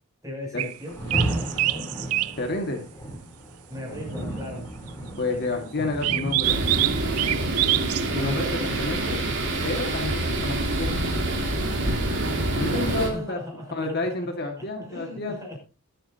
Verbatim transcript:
Te iba a decir, ¿qué? ¿Te rinde? Me rindo, claro. Pues Sebastián era tu nombre. Tu nombre te cuando estaba diciendo Sebastián, Sebastián.